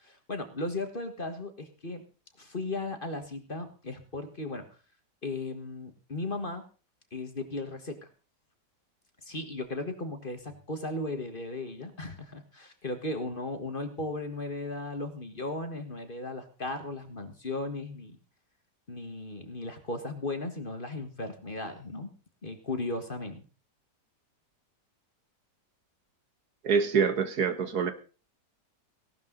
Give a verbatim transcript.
Bueno, lo cierto del caso es que fui a, a la cita es porque, bueno, em, mi mamá es de piel reseca. Sí, y yo creo que como que esa cosa lo heredé de ella. Creo que uno, uno el pobre no hereda los millones, no hereda los carros, las mansiones, ni, ni, ni las cosas buenas, sino las enfermedades, ¿no? Eh, curiosamente. Es cierto, es cierto, sobre